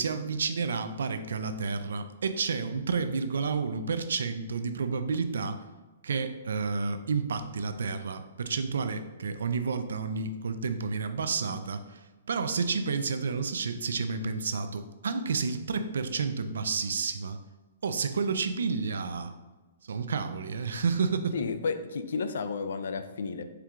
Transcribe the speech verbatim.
si avvicinerà parecchio alla Terra e c'è un tre virgola uno per cento di probabilità che eh, impatti la Terra, percentuale che ogni volta, ogni, col tempo viene abbassata. Però se ci pensi, Andrea, non so se ci hai mai pensato, anche se il tre per cento è bassissima, oh, se quello ci piglia, sono cavoli, eh. Sì, poi chi, chi lo sa come può andare a finire.